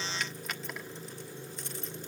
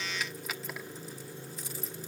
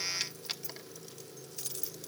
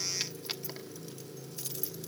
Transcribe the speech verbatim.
(no speech)